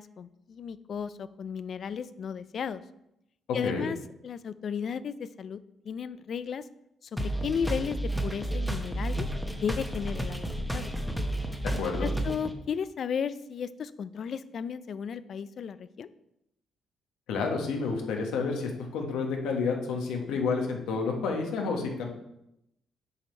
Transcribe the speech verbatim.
con químicos o con minerales no deseados. Y Ok. además, las autoridades de salud tienen reglas sobre qué niveles de pureza y minerales debe tener el agua potable. ¿De Por acuerdo? caso, ¿quieres saber si estos controles cambian según el país o la región? Claro, sí, me gustaría saber si estos controles de calidad son siempre iguales en todos los países o si cambian.